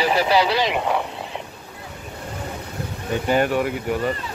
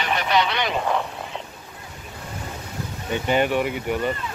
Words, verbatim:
Tekneye doğru gidiyorlar.